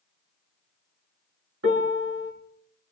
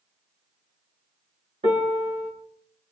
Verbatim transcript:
(no speech)